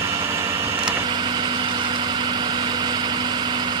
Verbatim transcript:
(no speech)